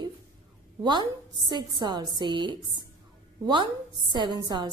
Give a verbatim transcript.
one six are six, one sevens are